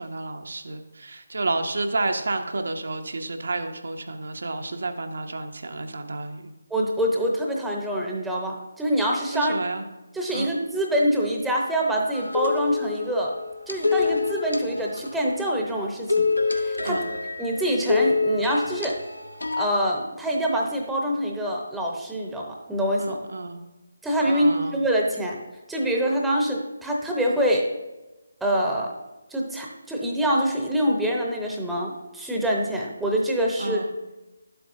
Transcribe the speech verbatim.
的老师，就老师在上课的时候，其实他有抽成的，是老师在帮他赚钱了，相当于。我我我特别讨厌这种人，你知道吧？就是你要是商，就是一个资本主义家，非要把自己包装成一个，就是当一个资本主义者去干教育这种事情，他你自己承认，你要是就是，呃，他一定要把自己包装成一个老师，你知道吧？你懂我意思吗？嗯。但他明明是为了钱，就比如说他当时他特别会，呃。就才就一定要就是利用别人的那个什么去赚钱，我觉得这个是